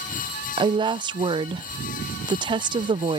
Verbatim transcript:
A last word. The test of the voice.